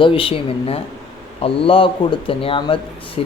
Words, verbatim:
விஷயம் என்ன? அல்லாஹ் கொடுத்த நிஅமத்